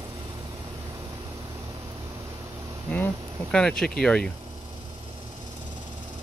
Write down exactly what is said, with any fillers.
Hmm? What kind of chickie are you?